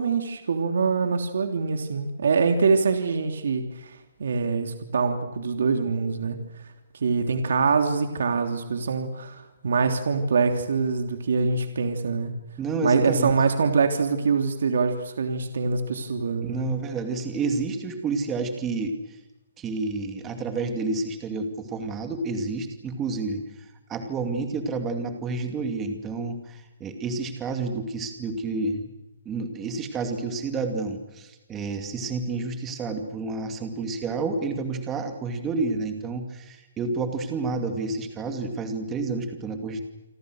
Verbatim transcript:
Acho que eu vou na, na sua linha, assim. É, é interessante a gente é, escutar um pouco dos dois mundos, né? Porque tem casos e casos, as coisas são mais complexas do que a gente pensa, né? Não, Mas é, são mais exatamente. complexas do que os estereótipos que a gente tem das pessoas, né? Não, é verdade. Assim, existem os policiais que, que através deles esse estereótipo formado, existe. Inclusive, atualmente eu trabalho na corregedoria, então é, esses casos do que, do que n- esses casos em que o cidadão é, se sente injustiçado por uma ação policial, ele vai buscar a corregedoria, né? Então, eu estou acostumado a ver esses casos, fazem três anos que eu estou na corregedoria